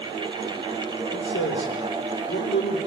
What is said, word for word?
It says,